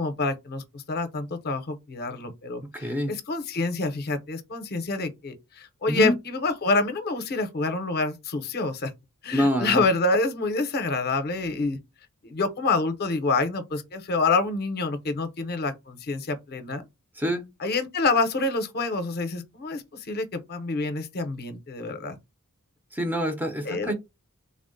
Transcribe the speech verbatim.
como para que nos costara tanto trabajo cuidarlo, pero Okey. es conciencia, fíjate, es conciencia de que, oye, Ujú. aquí vengo a jugar, a mí no me gusta ir a jugar a un lugar sucio, o sea, No, la no. verdad es muy desagradable y yo como adulto digo: "Ay, no, pues qué feo". Ahora un niño, ¿no?, que no tiene la conciencia plena, Sí. ahí entre la basura y los juegos, o sea, dices: "¿Cómo es posible que puedan vivir en este ambiente?", de verdad. Sí, no, está está Pero cañ